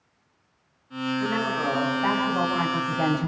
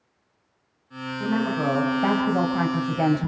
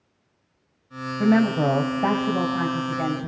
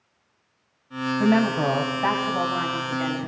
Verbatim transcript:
Remember, girls, basketball practice again tomorrow.